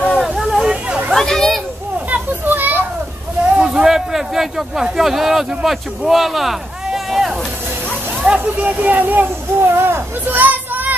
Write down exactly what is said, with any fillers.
Fuzuê, presente ao quartel-general de bate-bola. É porque é mesmo, porra!